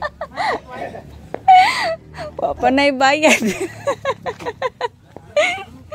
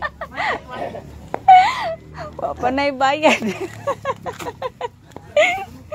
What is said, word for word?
Papa naik bayar.